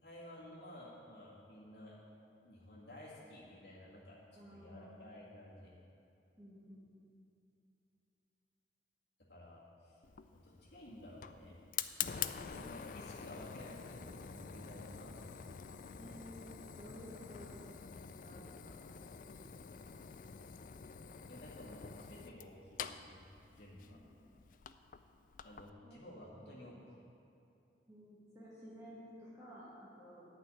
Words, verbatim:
台湾の、まあ、まあ、みんな日本大好きみたいな、なんかちょっと柔らかい感じ。だから、どっちがいいんだろうね。景色が分けないみたいな。いや、なんかもう、すべてこう、全部が、あの、自分は本当に、うん、それは自然とか、あと、